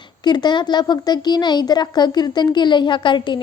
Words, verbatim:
कीर्तनातला फक्त की नाही तर अख्खं कीर्तन केलं ह्या कार्टीने.